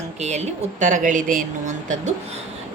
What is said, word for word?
ಸಂಖ್ಯೆಯಲ್ಲಿ ಉತ್ತರಗಳಿದೆ ಎನ್ನುವಂಥದ್ದು